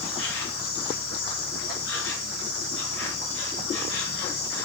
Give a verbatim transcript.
(no speech)